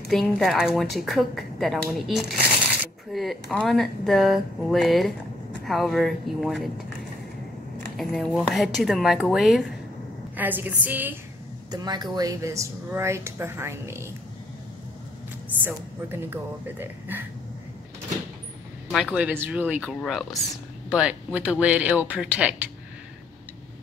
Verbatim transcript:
thing that I want to cook, that I want to eat. Put it on the lid, however you want it. And then we'll head to the microwave. As you can see, the microwave is right behind me. So we're gonna go over there. Microwave is really gross, but with the lid it will protect